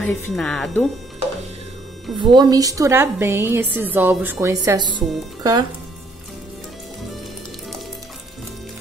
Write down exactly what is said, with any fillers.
refinado. Vou misturar bem esses ovos com esse açúcar.